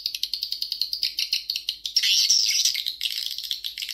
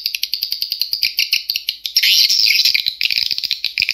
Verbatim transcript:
(no speech)